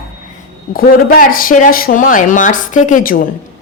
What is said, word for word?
ঘোরবার সেরা সময় মার্চ থেকে জুন।